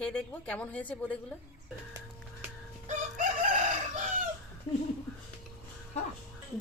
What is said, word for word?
খেয়ে দেখবো কেমন হয়েছে বোঁদেগুলো।